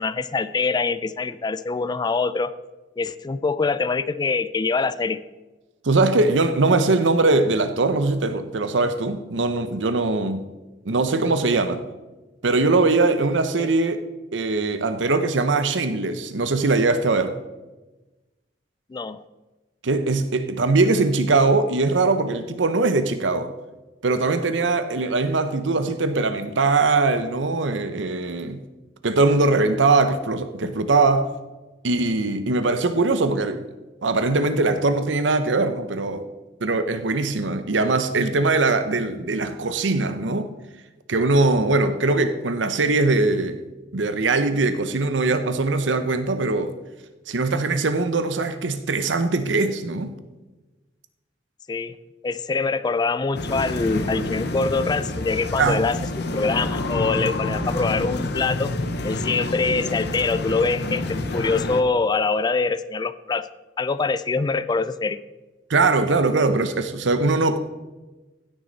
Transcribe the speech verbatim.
personajes se alteran y empiezan a gritarse unos a otros. Y esa es un poco la temática que, que lleva la serie. Tú sabes que yo no me sé el nombre de, del actor, no sé si te, te lo sabes tú. No, no, yo no, no sé cómo se llama. Pero yo lo veía en una serie eh, anterior que se llamaba Shameless. No sé si la llegaste a ver. No. Que es, eh, también es en Chicago y es raro porque el tipo no es de Chicago. Pero también tenía la misma actitud así temperamental, ¿no? Eh, eh, que todo el mundo reventaba, que, explos, que explotaba. Y, y me pareció curioso porque aparentemente el actor no tiene nada que ver, ¿no? Pero, pero es buenísima. Y además el tema de, la, de, de las cocinas, ¿no? Que uno, bueno, creo que con las series de, de reality de cocina uno ya más o menos se da cuenta, pero si no estás en ese mundo no sabes qué estresante que es, ¿no? Sí, esa serie me recordaba mucho al, al chef Gordon Ramsay, ya que cuando ah. él hace su programa o le ponen para probar un plato, él siempre se altera, tú lo ves gente curioso a la hora de reseñar los platos. Algo parecido me recordó esa serie. Claro, claro, claro, pero es eso, o sea, uno no...